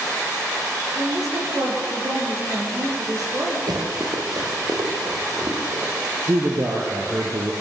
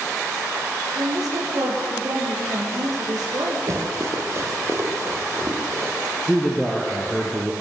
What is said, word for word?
Quindi sto chiedendo il cambiamento di scuola. Through the dark, I heard the